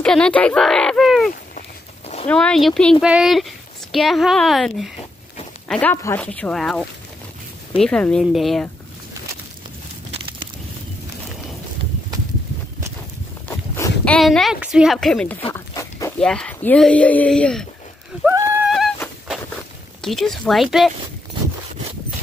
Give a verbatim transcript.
It's gonna take forever. Don't worry, you pink bird. Get on. I got Paw Patrol out. Leave him in there. And next we have Kermit the Frog. Yeah, yeah, yeah, yeah, yeah. Do you just wipe it?